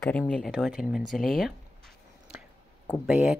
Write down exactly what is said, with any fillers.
كريم للأدوات المنزلية، كوبايات